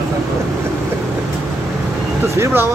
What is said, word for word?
तस्वीर बनाओ।